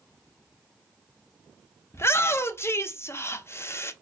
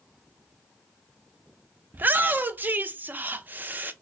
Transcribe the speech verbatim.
Oh, jeez.